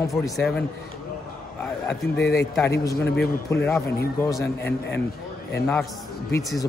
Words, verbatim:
one forty-seven, I, I think they, they thought he was going to be able to pull it off, and he goes and, and, and, and knocks, beats his